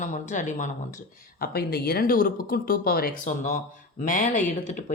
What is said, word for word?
ஒன்று அடிமானம் ஒன்று. அப்போ இந்த இரண்டு உறுப்புக்கும் டூ பவர் எக்ஸ் வந்தோம். மேலே எடுத்துகிட்டு போய்